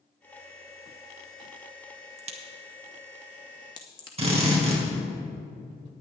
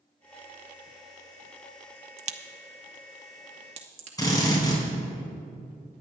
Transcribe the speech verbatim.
(no speech)